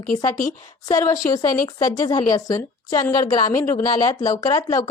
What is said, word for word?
साठी सर्व शिवसैनिक सज्ज झाले असून चंदगड ग्रामीण रुग्णालयात लवकरात लवकर